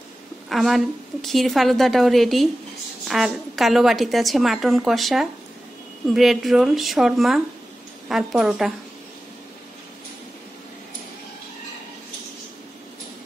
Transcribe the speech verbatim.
আমার ক্ষীর ফালুদাটাও রেডি। আর কালো বাটিতে আছে মাটন কষা, ব্রেড রোল, শর্মা আর পরোটা।